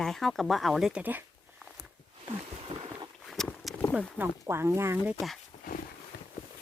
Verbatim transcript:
หลายเฮากับบ่เอาเลยจ้ะเด้อเบิ่งน้องกวางยางด้วยจ้ะ